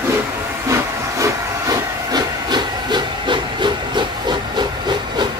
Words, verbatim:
(no speech)